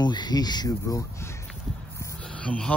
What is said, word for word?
Oh, issue, bro. I'm